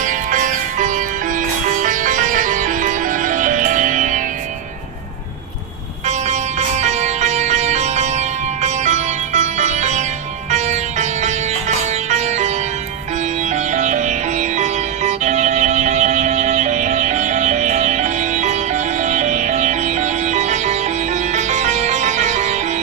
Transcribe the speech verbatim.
(no speech)